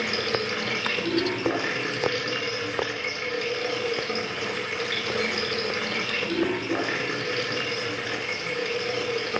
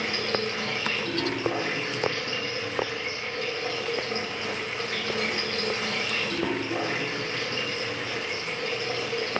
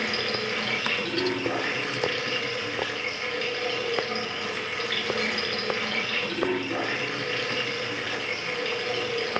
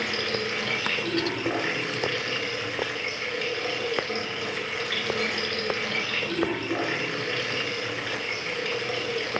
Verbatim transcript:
(no speech)